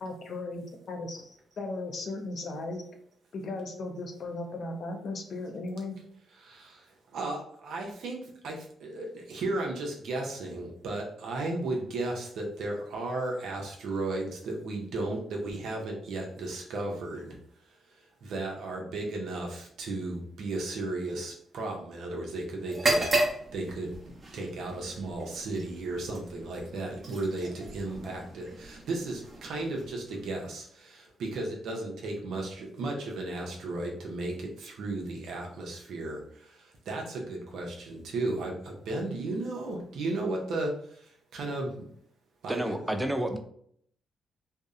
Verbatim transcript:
actuate at a, that are a certain size, because they'll just burn up in our atmosphere anyway? Uh, I think, I, uh, here I'm just guessing, but I would guess that there are asteroids that we don't, that we haven't yet discovered that are big enough to be a serious problem. In other words, they could, they could, they could take out a small city or something like that, were they to impact it. This is kind of just a guess, because it doesn't take much, much of an asteroid to make it through the atmosphere. That's a good question too. I, Ben, do you know? Do you know what the kind of? I don't know. I don't know what